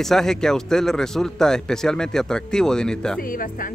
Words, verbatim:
¿El paisaje que a usted le resulta especialmente atractivo, Dinita? Sí, bastante.